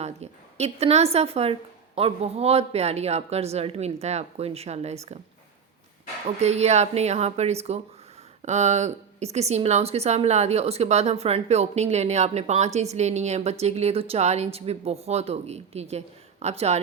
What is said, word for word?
आ गया। इतना सा फ़र्क और बहुत प्यारी आपका रिज़ल्ट मिलता है आपको इंशाल्लाह इसका। ओके, ये आपने यहाँ पर इसको आ, इसके सीम अलाउंस के साथ मिला दिया। उसके बाद हम फ्रंट पे ओपनिंग लेने, आपने पाँच इंच लेनी है, बच्चे के लिए तो चार इंच भी बहुत होगी, ठीक है। आप चार